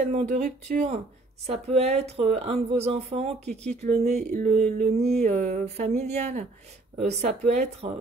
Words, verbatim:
événement de rupture, ça peut être un de vos enfants qui quitte le, nid, le, le nid euh, familial. Euh, ça peut être